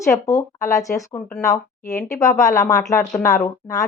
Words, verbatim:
చెప్పు అలా చేసుకుంటున్నావు? ఏంటి బాబా అలా మాట్లాడుతున్నారు? నా